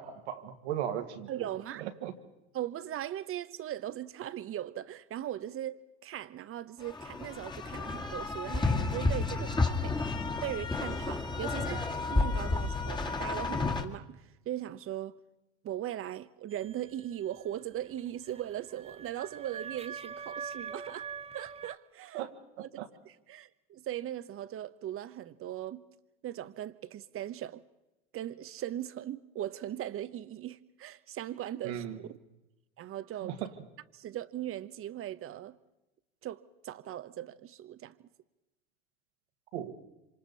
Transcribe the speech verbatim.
我怎么好像记住？有吗？我不知道，因为这些书也都是家里有的，然后我就是看，然后就是看那时候就看了很多书，然后就是对于这个搭配，对于探讨，尤其是念高中的时候，大家都很迷茫，就是想说我未来人的意义，我活着的意义是为了什么？难道是为了念书考试吗？我就是，所以那个时候就读了很多那种跟 existential 跟生存我存在的意义相关的书。嗯然后就当时就因缘际会的就找到了这本书，这样子。酷，